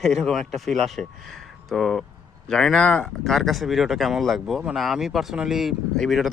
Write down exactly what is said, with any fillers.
এরকম একটা ফিল আসে। তো জানি না কার কাছে ভিডিওটা কেমন লাগবো, মানে আমি পার্সোনালি এই ভিডিওটা